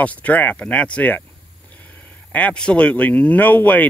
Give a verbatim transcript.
the trap, and that's it. Absolutely no way